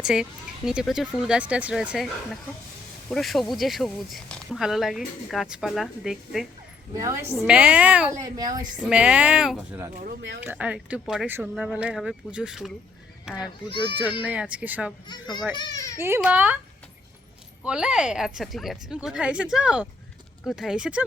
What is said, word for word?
আছে, নিচে প্রচুর ফুল গাছ টাছ রয়েছে, দেখো পুরো সবুজে সবুজ, ভালো লাগে গাছপালা দেখতে। আর একটু পরে সন্ধ্যাবেলায় হবে পুজো শুরু, আর পুজোর জন্যই আজকে সব সবাই। কি মা বলে? আচ্ছা ঠিক আছে। তুমি কোথায় এসেছো? কোথায় এসেছো